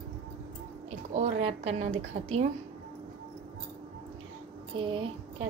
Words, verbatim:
एक और रैप करना दिखाती हूँ कि क्या